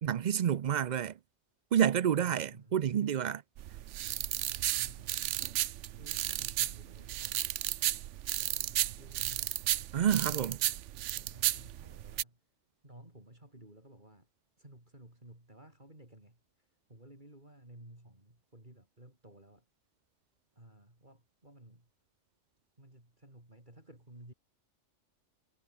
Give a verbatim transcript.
หนังที่สนุกมากด้วยผู้ใหญ่ก็ดูได้อะพูดอย่างนี้ดีกว่าอ่าครับผมน้องผมก็ชอบไปดูแล้วก็บอกว่าสนุกสนุกสนุกแต่ว่าเขาเป็นเด็กกันไงผมก็เลยไม่รู้ว่าในมุมของคนที่แบบเริ่มโตแล้วอะอ่าว่าว่ามันมันจะสนุกไหมแต่ถ้าเกิดคุณ